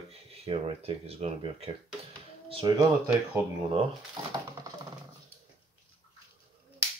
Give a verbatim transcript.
here I think is gonna be okay. So we're gonna take hot glue now.